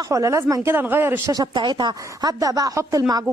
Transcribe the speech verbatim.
ولا لازم كده نغير الشاشه بتاعتها؟ هبدا بقى احط المعجون